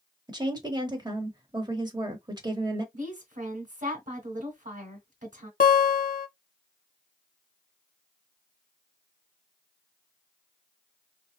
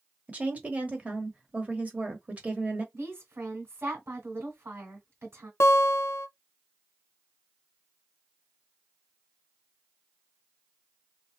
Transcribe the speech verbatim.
A change began to come over his work, which gave him a... These friends sat by the little fire, a time...